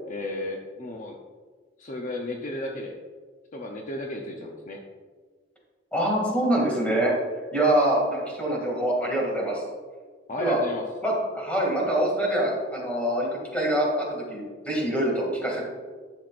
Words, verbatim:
えー、もう、それが寝てるだけで、人が寝てるだけでついちゃうんですね。ああ、そうなんですね。いやー、貴重な情報ありがとうございます。ありがとうございます。ま、はい、またオーストラリア、あのー行く機会があったとき、ぜひいろいろと聞かせて